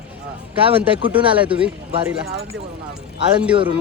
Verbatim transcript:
काय म्हणताय, कुठून आलाय तुम्ही वारीला? आळंदीवरून.